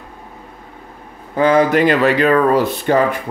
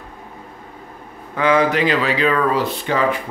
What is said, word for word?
Uh, dang it, if I get her with Scotch